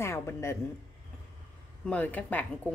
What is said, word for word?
Xào Bình Định. Mời các bạn cùng